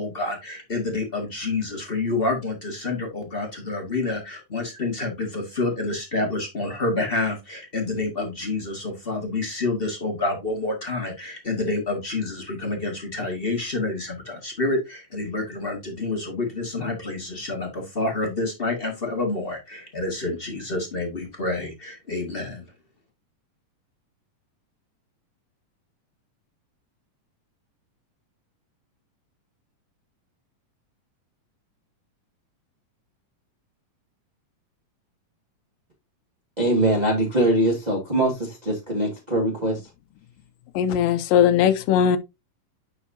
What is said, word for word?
oh God, in the name of Jesus. For you are going to send her, oh God, to the arena once things have been fulfilled and established on her behalf in the name of Jesus. So, Father, we seal this, oh God, one more time in the name of Jesus. We come against retaliation, any sabotage spirit, any lurking around to demons or wickedness in high places shall not befall her this night and forevermore. And it's in Jesus' name we pray. Amen. Amen. I declare it is so. Come on, sister, just connect to prayer request. Amen. So the next one